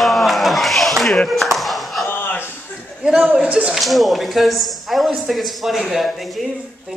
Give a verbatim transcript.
Oh, shit. You know, it's just cool because I always think it's funny that they gave... They